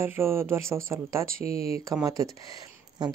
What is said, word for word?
doar s-au salutat și cam atât.